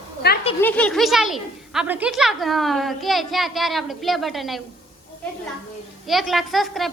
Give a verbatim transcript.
કાર્તિક નિખિલ ખુશાલી આપણે કેટલા કે થયા ત્યારે આપણે પ્લે બટન આવ્યું એક લાખ સબસ્ક્રાઇબ